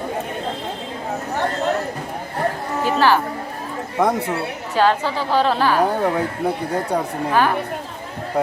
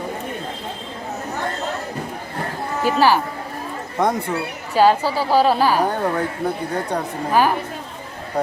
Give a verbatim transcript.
कितना? पाँच सौ। चार सौ तो करो ना। नहीं बाबा, इतना किधर चार सौ में। हाँ?